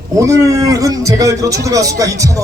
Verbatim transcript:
오늘은 제가 알기로 초대 가수가 이찬원